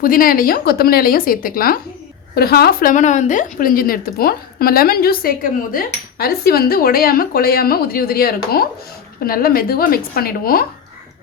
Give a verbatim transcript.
புதினா இலையும் கொத்தமல்லி இலையும் சேர்த்துக்கலாம். ஒரு ஹாஃப் லெமனை வந்து புளிஞ்சிருந்து எடுத்துப்போம். நம்ம லெமன் ஜூஸ் சேர்க்கும் போது அரிசி வந்து உடையாமல் குலையாமல் உதிரி உதிரியாக இருக்கும். இப்போ நல்லா மெதுவாக மிக்ஸ் பண்ணிவிடுவோம்.